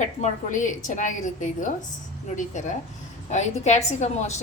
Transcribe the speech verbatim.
Cut ಮಾಡ್ಕೊಳ್ಳಿ, ಚೆನ್ನಾಗಿರುತ್ತೆ ಇದು ನೋಡಿ ಈ ಥರ. ಇದು ಕ್ಯಾಪ್ಸಿಕಮ್ಮು ಅಷ್ಟೇ